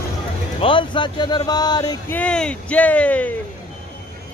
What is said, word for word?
बोल सच्चे दरबार की जय।